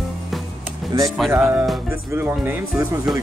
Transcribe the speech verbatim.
Next we have this really long name, so this one's really